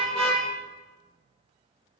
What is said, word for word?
(no speech)